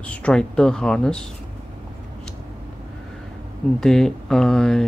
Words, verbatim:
striker harness. They are